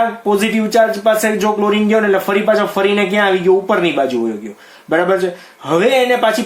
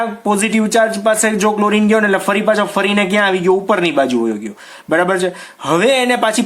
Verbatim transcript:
Positive charge પાસે જો chlorine ગયો ને એટલે ફરી પાછો ફરીને ક્યાં આવી ગયો ઉપરની બાજુ વયો ગયો, બરાબર છે. હવે એને પાછી